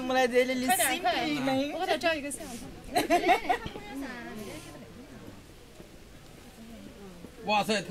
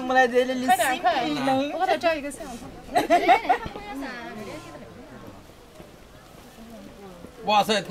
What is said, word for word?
A mulher dele, ele simplesmente...我给他照一个相。哇塞！